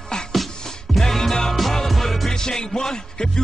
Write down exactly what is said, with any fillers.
Now you're not a problem, but a bitch ain't one. If you